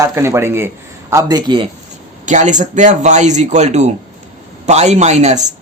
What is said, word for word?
याद करने पड़ेंगे। अब देखिए क्या लिख सकते हैं, y is equal to pi minus